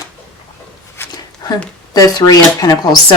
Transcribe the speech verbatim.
The Three of Pentacles. So